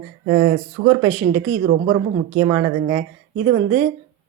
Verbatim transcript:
Sugar பேஷண்ட்டுக்கு இது ரொம்ப ரொம்ப முக்கியமானதுங்க. இது வந்து